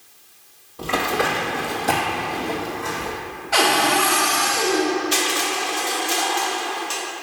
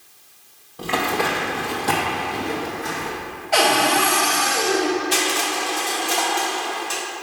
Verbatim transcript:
(no speech)